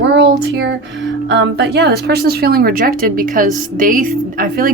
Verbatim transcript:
world here. Um, but yeah, this person's feeling rejected because they, I feel like